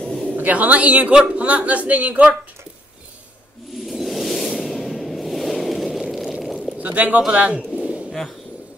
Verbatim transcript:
Ok, han har ingen kort. Han har nesten ingen kort. Så den går på den. Ja.